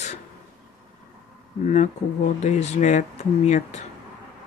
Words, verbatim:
На кого да излеят помията.